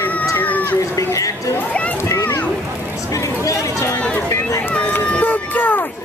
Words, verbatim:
Taryn enjoys being active, painting, spending quality time with her family and friends.